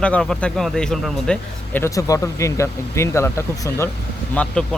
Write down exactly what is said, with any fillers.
টাকা অফার থাকবে আমাদের এই শোরুমটার মধ্যে। এটা হচ্ছে বটল গ্রিন গ্রিন কালারটা, খুব সুন্দর, মাত্র